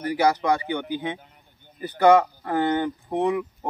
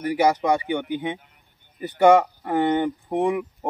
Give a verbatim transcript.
दिन के आसपास की होती हैं। इसका फूल